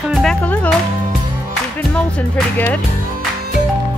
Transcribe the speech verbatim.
Coming back a little. He's been molting pretty good.